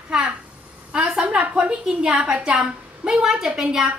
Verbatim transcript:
ค่ะสำหรับคนที่กินยาประจำไม่ว่าจะเป็นยา